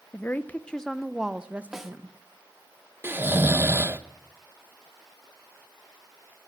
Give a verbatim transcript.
The very pictures on the walls rested him.